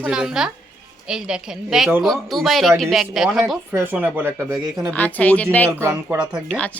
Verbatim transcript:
এখন আমরা এই দেখেন ব্যাগ দুবাইয়ের একটি ব্যাগ দেখাবো, অনেক ফ্যাশনেবল একটা ব্যাগ। এখানে ব্যাগ অরিজিনাল ব্র্যান্ড করা থাকবে। আচ্ছা